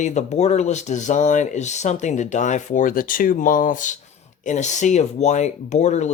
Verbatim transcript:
The borderless design is something to die for. The two moths in a sea of white, borderless